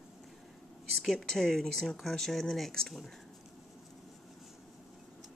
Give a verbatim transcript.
You skip two and you single crochet in the next one.